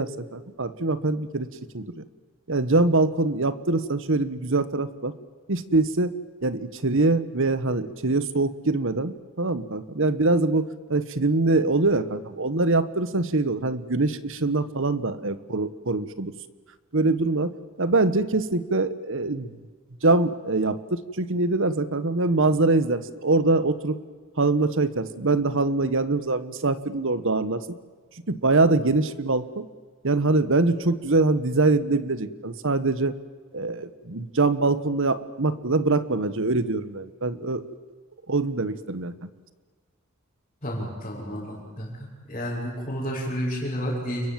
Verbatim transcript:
sefer. Abi pimapen bir kere çirkin duruyor. Yani cam balkon yaptırırsan şöyle bir güzel taraf var. Hiç değilse yani içeriye ve hani içeriye soğuk girmeden, tamam mı kanka? Yani biraz da bu hani filmde oluyor ya kanka. Onları yaptırırsan şey de olur. Hani güneş ışığından falan da e, koru- korumuş olursun. Böyle bir durum var. Ya bence kesinlikle e, cam e, yaptır. Çünkü niye de dersen kankam, hem manzara izlersin. Orada oturup hanımla çay içersin. Ben de hanımla geldiğim zaman misafirini de orada ağırlarsın. Çünkü bayağı da geniş bir balkon. Yani hani bence çok güzel hani dizayn edilebilecek. Hani sadece e, cam balkonda yapmakla da bırakma bence. Öyle diyorum yani. Ben ö- onu demek isterim yani. Tamam tamam anladım kanka. Yani bu konuda şöyle bir şey de var.